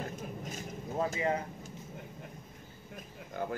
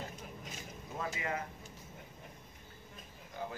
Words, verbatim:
Luar dia. Apa